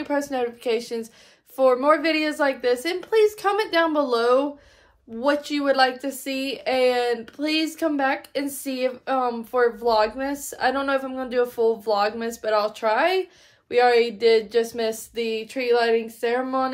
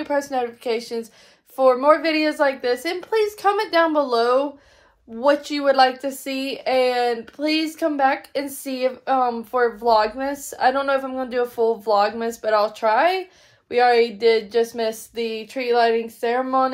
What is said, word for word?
post notifications for more videos like this. And please comment down below what you would like to see, and please come back and see if, um for Vlogmas. I don't know if I'm gonna do a full Vlogmas, but I'll try. We already did just miss the tree lighting ceremony.